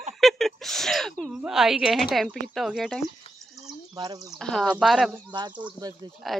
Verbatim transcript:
आ ही गए हैं टाइम पे। कितना हो गया टाइम? बारह। हाँ बारह बारह तो बज गई।